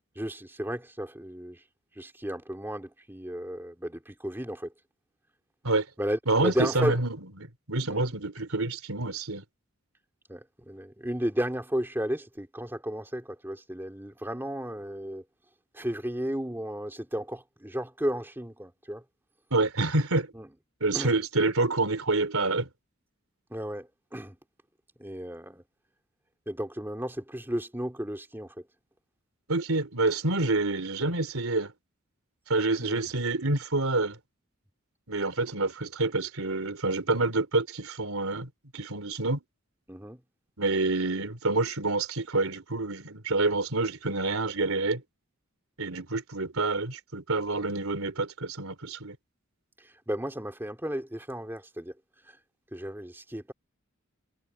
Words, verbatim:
Je sais- C'est vrai que ça fait, je skie un peu moins depuis, euh, bah, depuis Covid en fait. Ouais. Bah, la, Bah, en vrai, la c'était dernière ça fois, même. Ouais. Oui, c'est ouais, moi, depuis le Covid, je skie moins aussi. ouais. Une des dernières fois où je suis allé, c'était quand ça commençait, quoi. Tu vois, c'était la- vraiment euh, février où on- c'était encore genre que en Chine, quoi. Tu vois. Ouais. Mm. Euh, c'est- C'était l'époque où on n'y croyait pas. Ouais, ouais. Et, euh, et donc maintenant, c'est plus le snow que le ski en fait. Ok, bah sinon, j'ai j'ai jamais essayé. Enfin, j'ai j'ai essayé une fois, euh, mais en fait, ça m'a frustré parce que, enfin, j'ai pas mal de potes qui font, euh, qui font du snow. Mhm. Mais, enfin, moi, je suis bon en ski, quoi. Et du coup, je- j'arrive en snow, je n'y connais rien, je galérais. Et du coup, je pouvais pas, je pouvais pas avoir le niveau de mes potes, quoi. Ça m'a un peu saoulé. Ben, moi, ça m'a fait un peu l'effet inverse, c'est-à-dire que j'avais skié